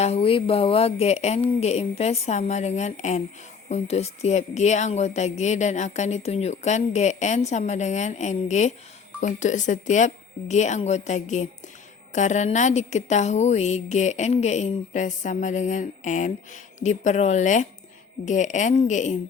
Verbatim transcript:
Ketahui bahwa G N G impress sama dengan N. Untuk setiap G anggota G dan akan ditunjukkan G N sama dengan N G untuk setiap G anggota G. Karena diketahui G N G impress sama dengan N, diperoleh G N G impress